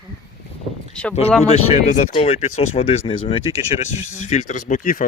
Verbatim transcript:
Щоб Тож була буде можливість... ще додатковий підсос води знизу, не тільки через угу. фільтр з боків,